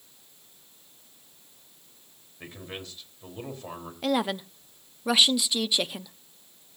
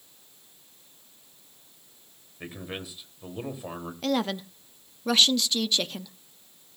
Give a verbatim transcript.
They convinced the little farmer. eleven. Russian stewed chicken.